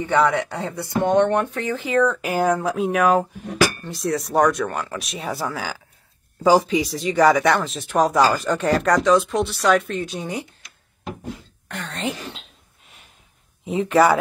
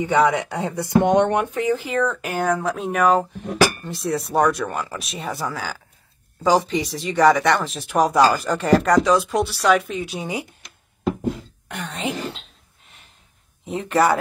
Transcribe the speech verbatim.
You got it. I have the smaller one for you here, and let me know. Let me see this larger one, what she has on that. Both pieces. You got it. That one's just twelve dollars. Okay, I've got those pulled aside for you, Jeannie. All right. You got it.